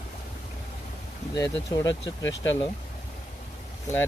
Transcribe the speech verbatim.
ఇదైతే చూడొచ్చు crystal clarity